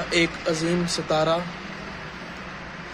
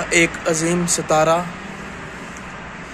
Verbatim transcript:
एक अजीम सितारा